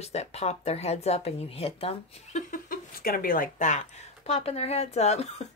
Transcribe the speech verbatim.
that pop their heads up and you hit them. It's going to be like that. Popping their heads up.